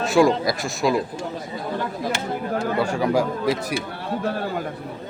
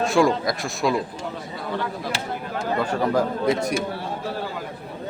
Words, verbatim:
ষোলো একশো ষোলো দর্শক আমরা দেখছি